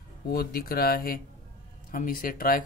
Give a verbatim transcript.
वो दिख रहा है। हम इसे ट्राई